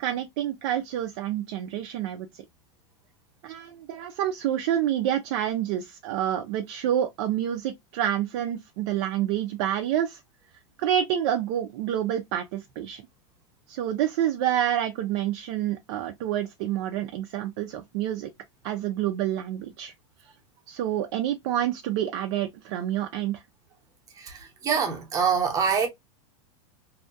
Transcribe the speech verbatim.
connecting cultures and generation, I would say. And there are some social media challenges uh, which show a music transcends the language barriers, creating a go- global participation. So this is where I could mention uh, towards the modern examples of music as a global language. So any points to be added from your end? Yeah, uh, I